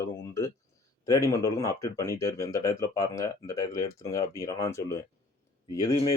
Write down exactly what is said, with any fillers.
உண்டு. ட்ரேடிங் பண்ணுறவங்களுக்கு நான் அப்டேட் பண்ணிகிட்டே இருப்பேன். இந்த டயத்தில் பாருங்கள், இந்த டயத்தில் எடுத்துருங்க அப்படிங்கிறலாம் நான் சொல்லுவேன். எதுவுமே